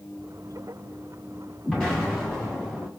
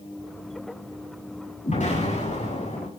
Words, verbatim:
(no speech)